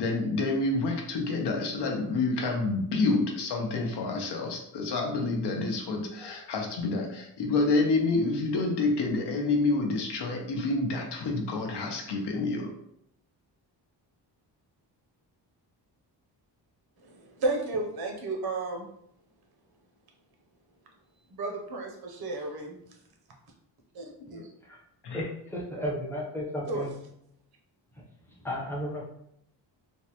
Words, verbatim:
then then we work together so that we can build something for ourselves. So I believe that this is what has to be done. Because the enemy, if you don't take it, the enemy will destroy even that which God has given you. Thank you, thank you, um, Brother Prince, for sharing. Sister Evan, can I say something else? I, I don't know.